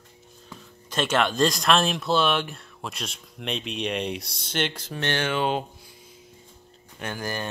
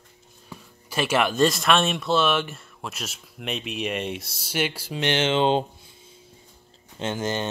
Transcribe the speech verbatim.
take out this timing plug, which is maybe a six mil, and then